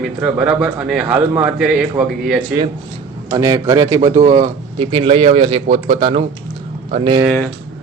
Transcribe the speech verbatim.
મિત્ર બરાબર અને હાલમાં અત્યારે એક વાગી ગયા છીએ અને ઘરેથી બધું ટિફિન લઈ આવ્યા છે પોતપોતાનું અને